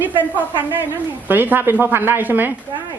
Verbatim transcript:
นี่เป็นพ่อพันธุ์ได้นะเนี่ยตัวนี้ถ้าเป็นพ่อพันธุ์ได้ใช่ไหมได้